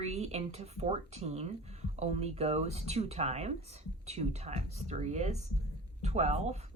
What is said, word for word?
three into fourteen only goes two times. two times three is twelve.